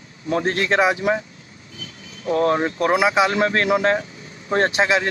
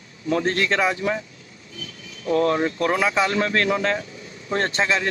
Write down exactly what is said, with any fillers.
मोदी जी के राज में, और कोरोना काल में भी इन्होंने कोई अच्छा कार्य